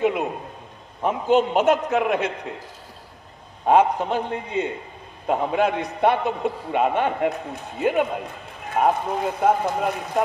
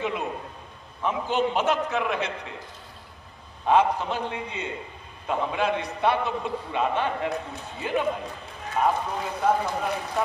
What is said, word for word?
लोग हमको मदद कर रहे थे। आप समझ लीजिए तो हमारा रिश्ता तो बहुत पुराना है, पूछिए ना भाई, आप लोगों के साथ हमारा रिश्ता